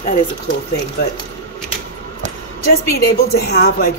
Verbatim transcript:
that is a cool thing. But just being able to have like